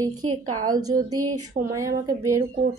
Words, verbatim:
দেখি কাল যদি সময় আমাকে বের কর